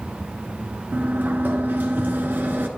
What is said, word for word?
(no speech)